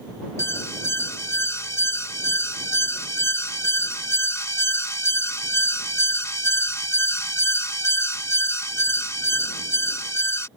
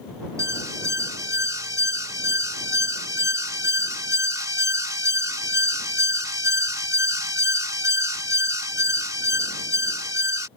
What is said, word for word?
(no speech)